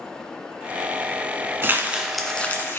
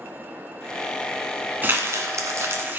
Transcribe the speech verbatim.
(no speech)